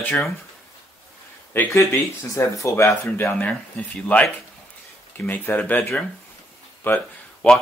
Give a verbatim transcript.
Bedroom. It could be, since they have the full bathroom down there. If you like, you can make that a bedroom. But